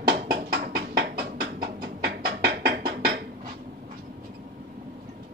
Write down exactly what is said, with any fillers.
(no speech)